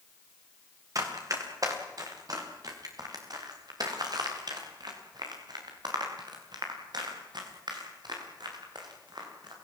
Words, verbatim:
(no speech)